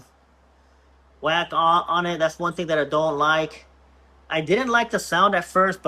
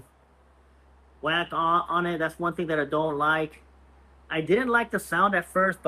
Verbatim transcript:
whack on, on it. That's one thing that I don't like. I didn't like the sound at first, but